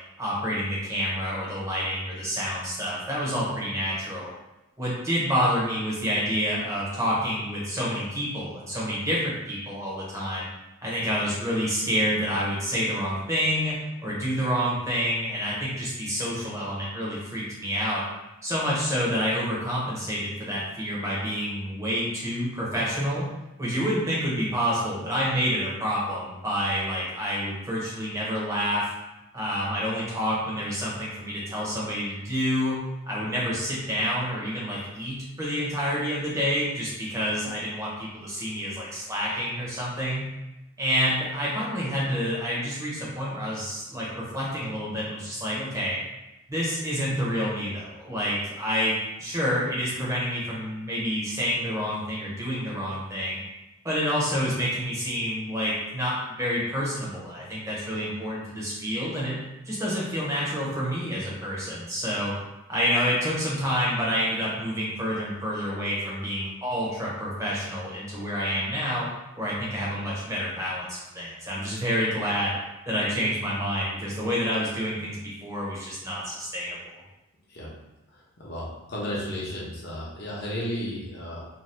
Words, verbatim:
operating the camera or the lighting or the sound stuff. That was all pretty natural. What did bother me was the idea of talking with so many people and so many different people all the time. I think I was really scared that I would say the wrong thing or do the wrong thing, and I think just the social element really freaked me out. So much so that I overcompensated for that fear by being way too professional, which you wouldn't think would be possible, but I made it a problem by, like, I would virtually never laugh. Um, I'd only talk when there was something for me to tell somebody to do. I would never sit down or even like eat for the entirety of the day just because I didn't want people to see me as like slacking or something. And I finally had to, I just reached a point where I was like reflecting a little bit and was just like, okay, this isn't the real me though. Like, I, sure, it is preventing me from maybe saying the wrong thing or doing the wrong thing, but it also is making me seem like not very personable. I think that's really important to this field, and it just doesn't feel natural for me as a person. So, I you know it took some time, but I ended up moving further and further away from being ultra professional into where I am now, where I think I have a much better balance of things. I'm just very glad that I changed my mind because the way that I was doing things before was just not sustainable. Yeah. Wow. Congratulations. Uh, yeah, I really uh,